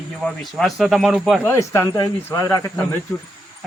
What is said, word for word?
જેવો વિશ્વાસ છે તમારા ઉપર? બસ તને તો વિશ્વાસ રાખે તમે ચૂપ